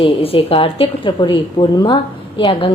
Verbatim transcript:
जे कार्तिक त्रिपुरी पूर्णिमा या